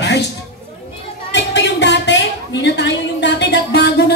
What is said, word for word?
Hindi na tayo yung dati. Hindi na tayo yung dati. Bago na